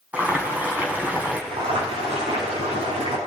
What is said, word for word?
(no speech)